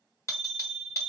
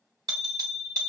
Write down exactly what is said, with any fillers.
(no speech)